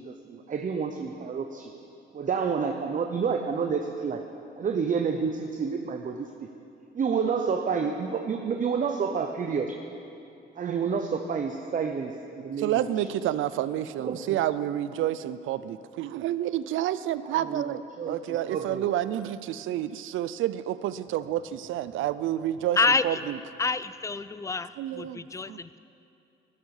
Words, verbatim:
Jesus name. I didn't want to interrupt you. But that one I cannot, you know, I cannot let it slide. I know they hear negative thing, make my body stay. You will not suffer in, you, you will not suffer, period. And you will not suffer in silence. In so let's make it an affirmation. Say, I will rejoice in public. I will rejoice in public. Okay, Ifelu, I need you to say it. So say the opposite of what you said. I will rejoice I, in public. I, Ifelu, would rejoice in